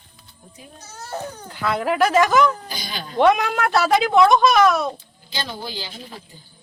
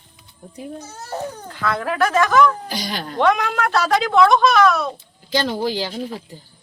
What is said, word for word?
ঘাগরাটা দেখো। ও মাম্মা তাড়াতাড়ি বড় হও। কেন ওই এখনই করতে